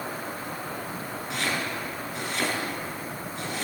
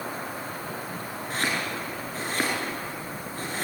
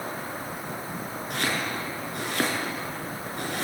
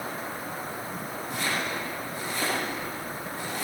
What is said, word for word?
(no speech)